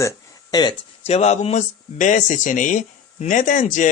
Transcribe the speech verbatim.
Evet, cevabımız B seçeneği. Neden C